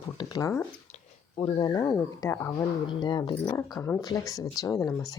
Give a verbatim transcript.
போட்டுக்கலாம். ஒருவேளை உங்கள்கிட்ட அவல் இல்லை அப்படின்னா கார்ன்ஃப்ளெக்ஸ் வச்சும் இதை நம்ம